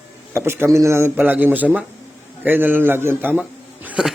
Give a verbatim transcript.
Tapos kami na lang palagi masama. Kayo na lang lagi ang tama.